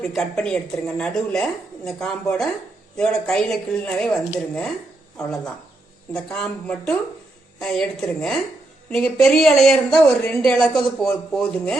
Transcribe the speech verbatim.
இப்படி கட் பண்ணி எடுத்துருங்க. நடுவில் இந்த காம்போட இதோட கையில் கிள்னாவே வந்துருங்க. அவ்வளோதான். இந்த காம்பு மட்டும் எடுத்துருங்க. நீங்கள் பெரிய இலையாக இருந்தால் ஒரு ரெண்டு இலைக்காவது போ போதுங்க